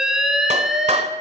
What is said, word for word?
(no speech)